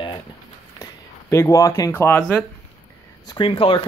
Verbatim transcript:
That. Big walk-in closet. It's cream color